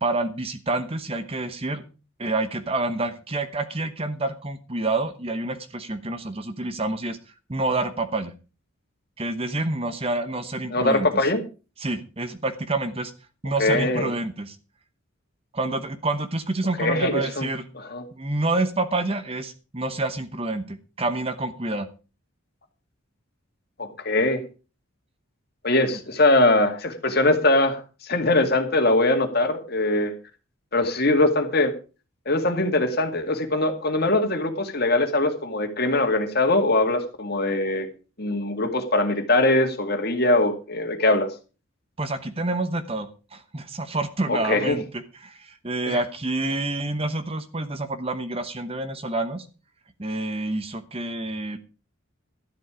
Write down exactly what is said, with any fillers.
Para visitantes, si hay que decir, eh, hay que andar, aquí, hay- aquí hay que andar con cuidado y hay una expresión que nosotros utilizamos y es no dar papaya, que es decir, no sea, no ser ¿No dar papaya? imprudentes. Sí, es prácticamente es no Ok, ser imprudentes. Cuando, te- cuando tú escuches a un ok, colombiano eso. decir Ajá. no des papaya, es no seas imprudente, camina con cuidado. Ok. Oye, es- esa, esa expresión está, está interesante, la voy a anotar, eh, pero sí es bastante, es bastante interesante. O sea, cuando, cuando me hablas de grupos ilegales, ¿hablas como de crimen organizado o hablas como de mm, grupos paramilitares o guerrilla o eh, de qué hablas? Pues aquí tenemos de todo, Ok, desafortunadamente. Eh, aquí nosotros, pues desafor- la migración de venezolanos eh, hizo que